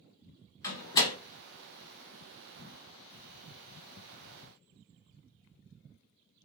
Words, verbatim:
(no speech)